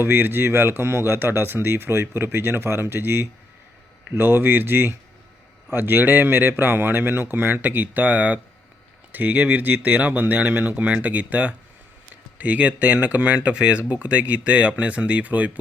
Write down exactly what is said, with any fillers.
ਵੀਰ ਜੀ ਵੈਲਕਮ ਹੋਗਾ ਤੁਹਾਡਾ ਸੰਦੀਪ ਫਿਰੋਜ਼ਪੁਰ ਪਿਜਨ ਫਾਰਮ 'ਚ ਜੀ। ਲੋ ਵੀਰ ਜੀ ਆ ਜਿਹੜੇ ਮੇਰੇ ਭਰਾਵਾਂ ਨੇ ਮੈਨੂੰ ਕਮੈਂਟ ਕੀਤਾ ਆ, ठीक है वीर जी, तेरह बंदियां ने मैनू कमेंट किया, ठीक है। तीन कमेंट फेसबुक ते कीते अपने संदीप फिरोजपुर